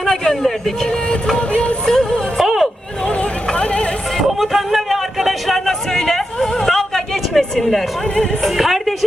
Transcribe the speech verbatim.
gönderdik. O komutanına ve arkadaşlarına söyle, dalga geçmesinler. Kardeşi